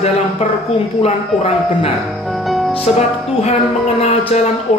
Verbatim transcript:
dalam perkumpulan orang benar, sebab Tuhan mengenal jalan orang